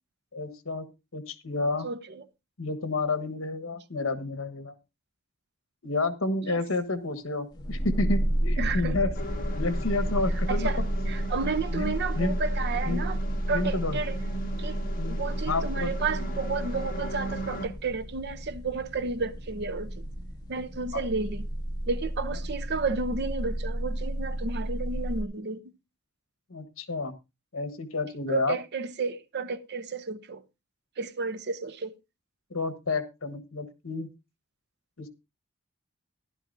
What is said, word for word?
ऐसा कुछ किया सोचो। जो तुम्हारा भी नहीं रहेगा मेरा भी नहीं रहेगा। यार तुम यस। ऐसे ऐसे पूछ रहे हो। यस। यस यस और कर अच्छा, दो। अब मैंने तुम्हें ना वो हिंट बताया है ना, हिंट दो। प्रोटेक्टेड, कि वो चीज हाँ तुम्हारे पास बहुत बहुत ज्यादा प्रोटेक्टेड है, तुमने ऐसे बहुत करीब रखी हुई है वो चीज, मैंने तुमसे ले ली, लेकिन अब उस चीज का वजूद ही नहीं बचा, वो चीज ना तुम्हारी रही ना मेरी रही। अच्छा, ऐसी क्या चीज है यार। प्रोटेक्टेड से, प्रोटेक्टेड से सोचो, इस वर्ड से सोचो। प्रोटेक्ट मतलब कि इस-